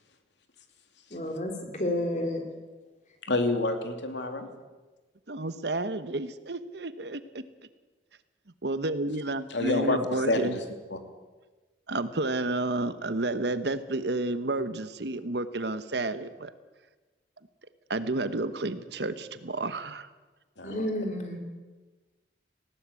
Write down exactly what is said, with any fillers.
Well, that's good. Are you working tomorrow? On Saturdays. Well, then, you know. Are you working Saturdays? I'm planning on, that, that, that's the emergency. I'm working on Saturday, but I do have to go clean the church tomorrow. Mm.